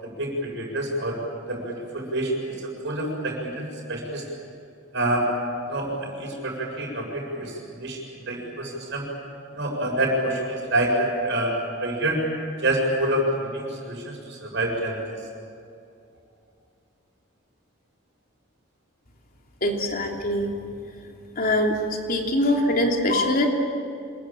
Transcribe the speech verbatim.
the big predators or the beautiful fish. It's a full of the hidden specialists. Uh, no, each perfectly adapted to its niche in the ecosystem. No, uh, that ocean is like a uh, treasure chest full of unique solutions to survive challenges. Exactly. And speaking of hidden specialists,